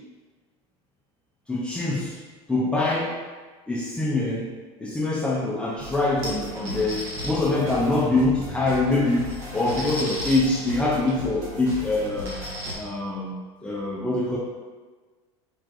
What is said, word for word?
to choose to buy a semen, a semen sample and try it on, on them. Most of them cannot be able to carry, maybe, or because of age, they have to look for it, uh, um, uh, what do you call